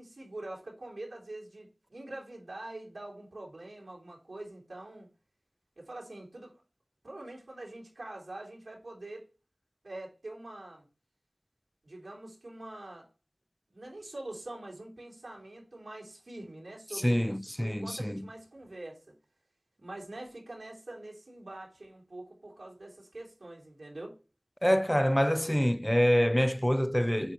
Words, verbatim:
insegura, ela fica com medo às vezes de engravidar e dar algum problema, alguma coisa, então eu falo assim, tudo, provavelmente quando a gente casar a gente vai poder é, ter uma, digamos que uma, não é nem solução, mas um pensamento mais firme, né, sobre sim, isso, sim, enquanto sim. a gente mais conversa, mas né, fica nessa, nesse embate aí um pouco por causa dessas questões, entendeu? É, cara, mas assim, é, minha esposa teve,